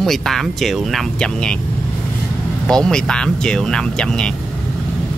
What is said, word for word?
mươi tám triệu năm trăm ngàn. bốn mươi tám triệu năm trăm ngàn.